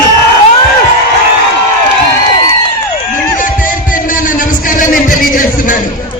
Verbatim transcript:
ముందుగా పేరు పేరున నా నమస్కారాలు నేను తెలియజేస్తున్నాను.